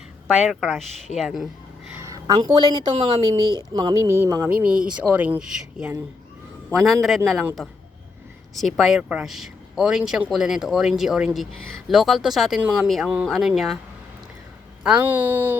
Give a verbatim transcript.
Fire Crush. Yan. Ang kulay nitong mga mimi, mga mimi, mga mimi is orange. Yan. one hundred na lang to. Si Fire Crush. Orange yung kulay nito. Orangey, orangey. Local to sa atin mga mi. Ang ano niya, ang